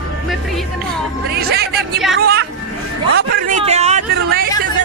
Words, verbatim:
Ми приїдемо. Приїжджайте в Дніпро, оперний театр Леся.